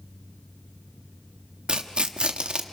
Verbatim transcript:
(no speech)